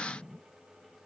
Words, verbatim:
(no speech)